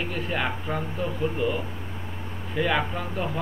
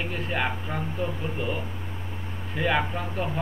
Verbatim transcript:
সে আক্রান্ত হলো, সেই আক্রান্ত